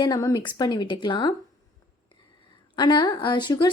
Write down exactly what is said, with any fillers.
நம்ம மிக்ஸ் பண்ணி விட்டுக்கலாம். ஆனால் சுகர்